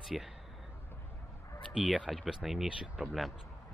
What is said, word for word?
i jechać bez najmniejszych problemów.